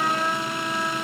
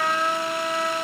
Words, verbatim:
(no speech)